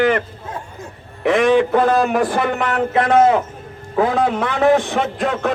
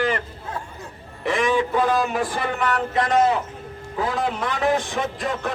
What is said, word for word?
এই কোন মুসলমান কেন কোন মানুষ সহ্য